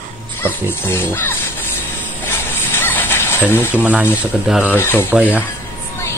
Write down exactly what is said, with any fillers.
seperti itu. Dan ini cuma hanya sekedar coba ya,